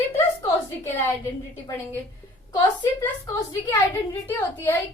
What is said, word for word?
Plus cos D के लिए identity पढ़ेंगे। Cos C plus cos D की आइडेंटिटी होती है